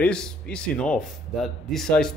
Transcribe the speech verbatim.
It's easy enough that this size